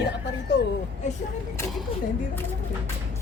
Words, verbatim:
Hindi ka pa rito. Eh, siya rin dito na, hindi naman ako eh.